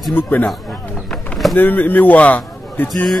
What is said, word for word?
Timukpena. Ne mi wa eti